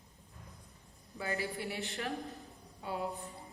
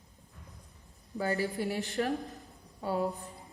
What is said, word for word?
By definition of